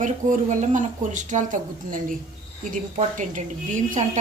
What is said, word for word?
కొబ్బరి కూర వల్ల మన కొలెస్ట్రాల్ తగ్గుతుందండి. ఇది ఇంపార్టెంట్ అండి. బీన్స్ అంటే